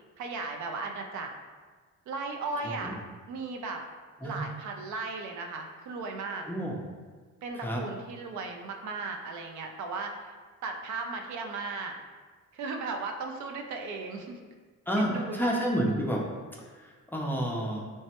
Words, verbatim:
ขยายแบบว่าอาณาจักรไร่อ้อยอ่ะมีแบบหลายพันไร่เลยนะคะคือรวยมากเป็นตระกูลที่รวยมากๆอะไรเงี้ยแต่ว่าตัดภาพมาที่อาม่าคือแบบว่าต้องสู้ด้วยตัวเอง เออใช่ใช่เหมือนคือแบบเออ